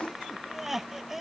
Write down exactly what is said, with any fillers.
(no speech)